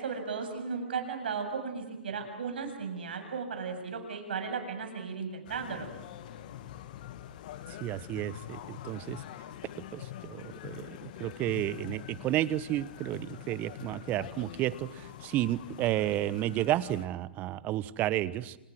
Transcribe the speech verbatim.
sobre todo si nunca te han dado como ni siquiera una señal como para decir, ok, vale la pena seguir intentándolo. Sí, así es. Entonces, pues, yo, eh, creo que en, eh, con ellos sí creería, creería que me va a quedar como quieto. Si eh, me llegasen a, a, a buscar ellos,